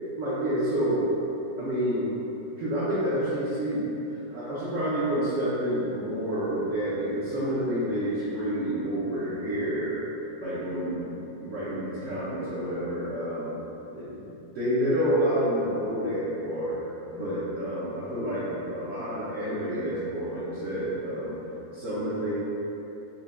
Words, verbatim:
Eh, like, yeah, so, I mean, shoot, I think the F C C, I I'm surprised they wouldn't step in more with that because some of the things they scream over their hair, like when writing these comments or whatever, um, eh, they they don't allow them to go that far. But, um, I feel like a lot of anime has gone like you said, um, some of the things